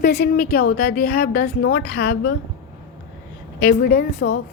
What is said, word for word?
patient में क्या होता है, they have does not have evidence of